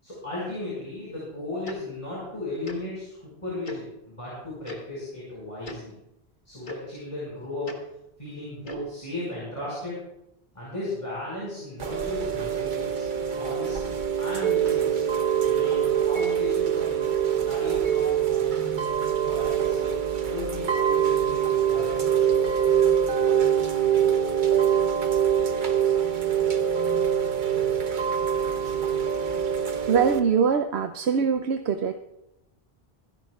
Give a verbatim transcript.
So ultimately, the goal is not to eliminate supervision but to practice it wisely so that children grow up feeling both safe and trusted. And this balance nurtures resilience, honesty, and resilience, laying the foundation for lifelong or I can say healthy relationships forever. Well, you are absolutely correct.